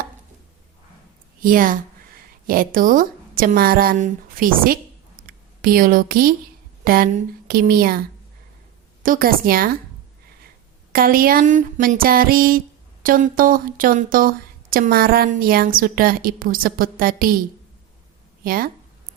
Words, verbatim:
Ya, yaitu cemaran fisik, biologi, dan kimia. Tugasnya, kalian mencari contoh-contoh cemaran yang sudah Ibu sebut tadi. Ya.